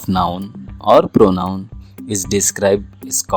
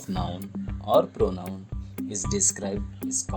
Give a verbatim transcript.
noun or pronoun is described is